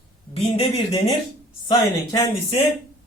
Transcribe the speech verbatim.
Binde bir denir. Sayının kendisi